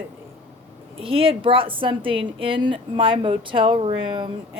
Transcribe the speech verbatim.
he had brought something in my motel room